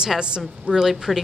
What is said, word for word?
has some really pretty